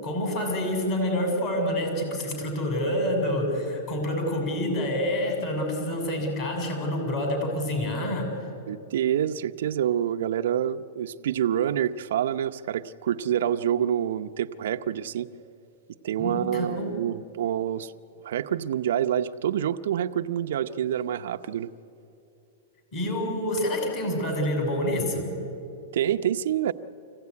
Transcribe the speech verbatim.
como fazer isso da melhor forma, né? Tipo, se estruturando, comprando comida extra, não precisando sair de casa, chamando um brother pra cozinhar. Certeza, certeza. O, a galera, o speedrunner que fala, né? Os caras que curtem zerar os jogos no, no tempo recorde, assim. E tem uma, um, um, os recordes mundiais lá, de todo jogo tem um recorde mundial de quem zera mais rápido, né? E o. Será que tem uns brasileiros bons nisso? Tem, tem sim, velho.